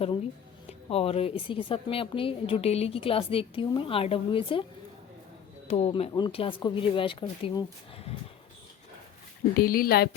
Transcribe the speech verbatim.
करूँगी। और इसी के साथ मैं अपनी जो डेली की क्लास देखती हूँ मैं आर डब्ल्यू ए से, तो मैं उन क्लास को भी रिवाइज करती हूँ। Daily life